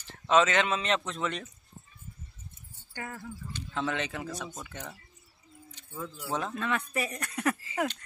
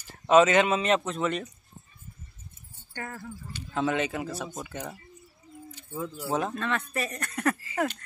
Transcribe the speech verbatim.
और इधर मम्मी आप कुछ बोलिए। हमारे लड़कन का सपोर्ट करा बोला नमस्ते।